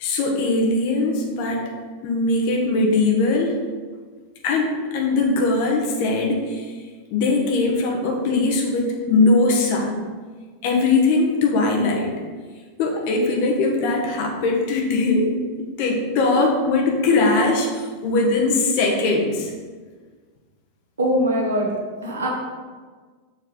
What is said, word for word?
So aliens, but make it medieval. And and the girl said they came from a place with no sun, everything twilight. So I feel like if that happened today, TikTok would crash within seconds. Oh my god.